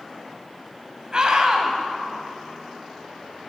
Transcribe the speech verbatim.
(no speech)